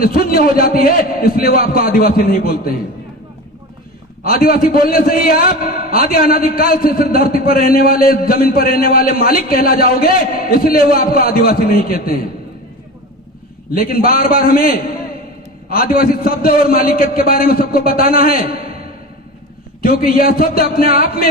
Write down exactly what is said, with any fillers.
शून्य हो जाती है, इसलिए वो आपको आदिवासी नहीं बोलते हैं। आदिवासी बोलने से ही आप आदि अनादिकाल से इस धरती पर रहने वाले, जमीन पर रहने वाले मालिक कहला जाओगे, इसलिए वो आपको आदिवासी नहीं कहते हैं। लेकिन बार बार हमें आदिवासी शब्द और मालिकियत के बारे में सबको बताना है, क्योंकि यह शब्द अपने आप में